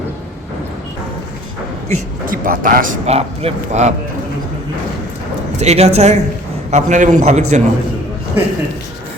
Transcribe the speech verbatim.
কি বাতাস, বাপ রে বাপ। এটা হচ্ছে আপনার এবং ভাবির জন্য।